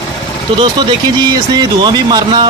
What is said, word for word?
तो दोस्तों देखिए जी, इसने धुआं भी मारना